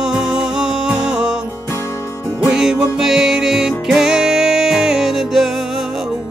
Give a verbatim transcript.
We were made in Canada.